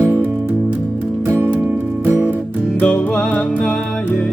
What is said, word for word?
너와 나의